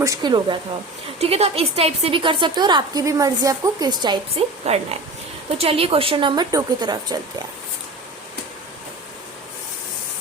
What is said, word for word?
मुश्किल हो गया था। ठीक है, तो आप इस टाइप से भी कर सकते हो और आपकी भी मर्जी आपको किस टाइप से करना है। तो चलिए क्वेश्चन नंबर टू की तरफ चलते हैं।